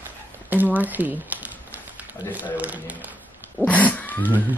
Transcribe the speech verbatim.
N Y C. I just thought it would be